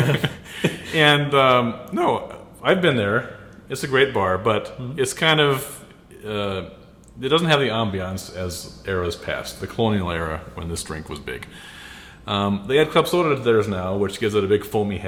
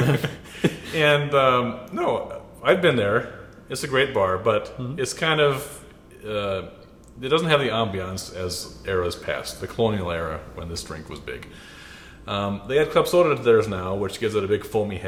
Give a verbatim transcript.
and um, no, I've been there. It's a great bar, but mm-hmm. it's kind of uh, it doesn't have the ambiance as eras past, the colonial era when this drink was big. Um, they add club soda to theirs now, which gives it a big foamy head.